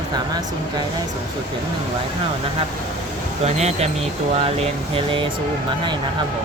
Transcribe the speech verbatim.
สามารถซูมไกลได้สูงสุดถึงหนึ่งร้อยเท่านะครับตัวนี้จะมีตัวเลนส์เทเลซูมมาให้นะครับผม